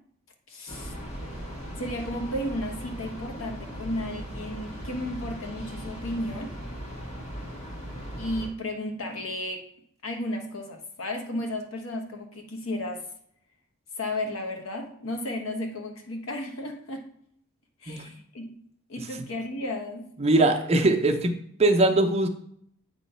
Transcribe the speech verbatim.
Sería como pedir una cita importante con alguien que me importe mucho su opinión y preguntarle algunas cosas, ¿sabes? Como esas personas como que quisieras saber la verdad. No sé, no sé cómo explicar. ¿Y, y tú qué harías? Mira, estoy pensando justo